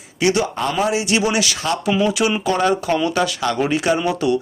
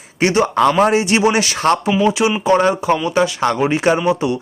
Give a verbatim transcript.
কিন্তু আমার এই জীবনে সাপ মোচন করার ক্ষমতা সাগরিকার মতো